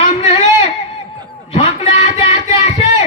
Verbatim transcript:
सामने झाकले आते आते असे